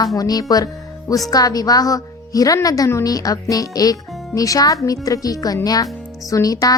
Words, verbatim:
होने पर उसका विवाह हिरण्यधनु ने अपने एक निषाद मित्र की कन्या सुनीता